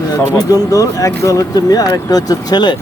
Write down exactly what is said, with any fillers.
দুই জন দল, এক দল হচ্ছে মেয়ে আর একটা হচ্ছে ছেলে।